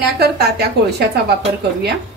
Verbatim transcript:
त्याकरता त्या कोळशाचा वापर करूया।